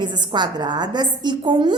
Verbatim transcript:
mesas quadradas e com um